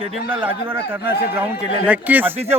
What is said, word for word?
स्टेडियमला लाजीवाला करण्याचे ग्राउंड केलेले नक्कीच अतिशय